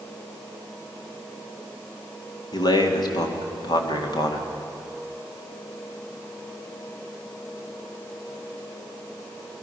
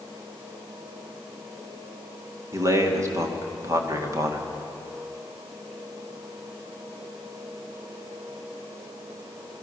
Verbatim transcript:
He lay in his bunk, pondering upon it.